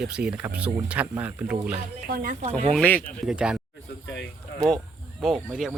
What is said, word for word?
เอฟซีนะครับศูนย์ชัดมากเป็นรูเลยของห่วงเลขอาจารย์ไม่สนใจโบโบไม่เรียก